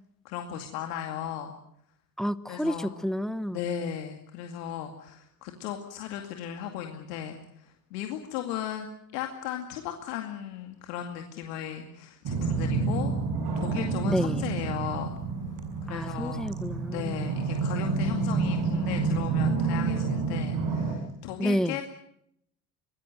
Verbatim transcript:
그런 곳이 많아요. 아 컬이 그래서 좋구나. 네. 그래서 그쪽 사료들을 하고 있는데 미국 쪽은 약간 투박한 그런 느낌의 제품들이고 독일 쪽은 네. 섬세해요. 아 그래서 네 섬세하구나. 이게 가격대 형성이 국내에 들어오면 다양해지는데 독일 게 네.